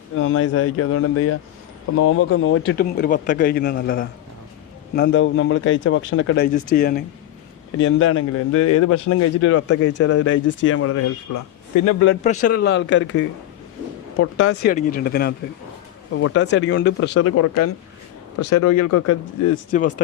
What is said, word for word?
നന്നായി സഹായിക്കും. അതുകൊണ്ട് എന്ത് ചെയ്യുക, അപ്പോൾ നോമ്പൊക്കെ നോറ്റിട്ടും ഒരു പത്തൊക്കെ കഴിക്കുന്നത് നല്ലതാണ്. എന്നാൽ എന്താവും, നമ്മൾ കഴിച്ച ഭക്ഷണമൊക്കെ ഡൈജസ്റ്റ് ചെയ്യാൻ, ഇനി എന്താണെങ്കിലും എന്ത് ഏത് ഭക്ഷണം കഴിച്ചിട്ട് ഒരു പത്തൊക്കെ കഴിച്ചാൽ അത് ഡൈജസ്റ്റ് ചെയ്യാൻ വളരെ ഹെൽപ്ഫുള്ളാണ്. പിന്നെ ബ്ലഡ് പ്രഷറുള്ള ആൾക്കാർക്ക് പൊട്ടാസ്യം അടങ്ങിയിട്ടുണ്ട് ഇതിനകത്ത്. പൊട്ടാസ്യം അടങ്ങിക്കൊണ്ട് പ്രഷർ കുറക്കാൻ, പ്രഷർ രോഗികൾക്കൊക്കെ ജസ്റ്റ്